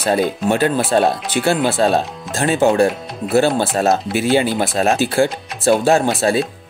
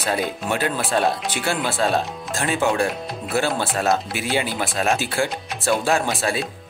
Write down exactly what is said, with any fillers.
मसाले, मटन मसाला, चिकन मसाला, धणे पावडर, गरम मसाला, बिर्याणी मसाला, तिखट, चवदार मसाले,